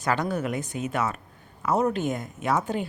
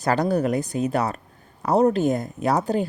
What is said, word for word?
சடங்குகளை செய்தார். அவருடைய யாத்திரைகள்